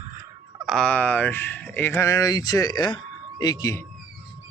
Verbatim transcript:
আর এখানে রয়েছে এ কি